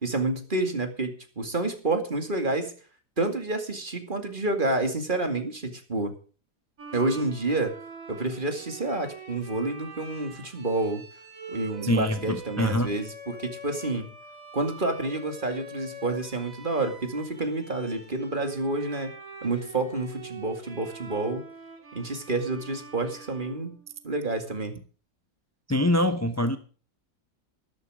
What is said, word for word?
Isso é muito triste, né? Porque, tipo, são esportes muito legais, tanto de assistir quanto de jogar. E, sinceramente, tipo, é, hoje em dia, eu prefiro assistir, sei lá, tipo, um vôlei do que um futebol e um Sim, é basquete por- também, às aham. vezes. Porque, tipo assim, quando tu aprende a gostar de outros esportes, assim, é muito da hora. Porque tu não fica limitado ali. Porque no Brasil hoje, né, é muito foco no futebol, futebol, futebol. A gente esquece de outros esportes que são bem legais também. Sim, não, concordo